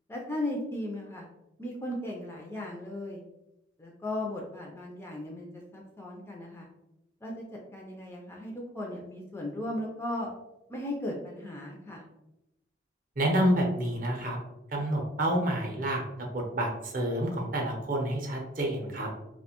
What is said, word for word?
แล้วถ้าในทีมอะค่ะมีคนเก่งหลายอย่างเลยแล้วก็บทบาทบางอย่างเนี่ยมันจะซับซ้อนกันน่ะค่ะเราจะจัดการยังไงอะคะให้ทุกคนเนี่ยมีส่วนร่วมแล้วก็ไม่ให้เกิดปัญหาอะค่ะแนะนำแบบนี้นะครับกำหนดเป้าหมายหลักกับบทบาทเสริมของแต่ละคนให้ชัดเจนครับ